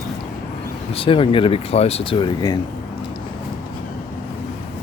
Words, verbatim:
Let's see if I can get a bit closer to it again.